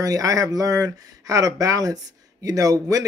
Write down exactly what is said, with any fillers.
I have learned how to balance, you know, when to